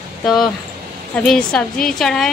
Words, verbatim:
तो अभी सब्जी चढ़ाए